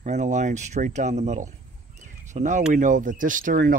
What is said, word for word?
ran a line straight down the middle. So now we know that this steering the